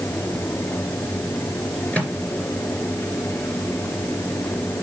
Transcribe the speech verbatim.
(no speech)